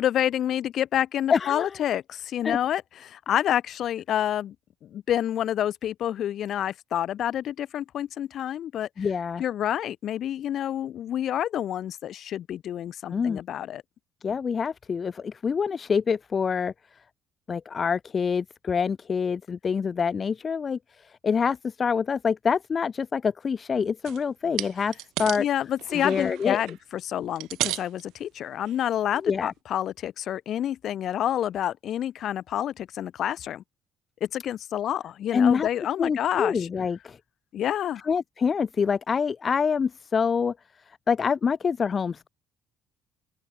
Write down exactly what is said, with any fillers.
Motivating me to get back into politics, you know it? I've actually, uh, been one of those people who, you know, I've thought about it at different points in time, but Yeah. you're right, maybe, you know, we are the ones that should be doing something Mm. about it. Yeah, we have to. If if we wanna shape it for, like, our kids, grandkids, and things of that nature, like, it has to start with us, like, that's not just, like, a cliche, it's a real thing, it has to start Yeah, but see, I've where been it is. gagged for so long because I was a teacher. I'm not allowed to Yeah. talk politics or anything at all about any kinda politics in the classroom. It's against the law, you And know, that's they the oh my thing too, gosh. like, Yeah. transparency, like, I I am so like, I my kids are homeschooled